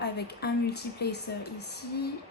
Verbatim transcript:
avec un multiplacer ici